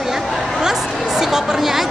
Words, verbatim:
ya, plus si kopernya aja.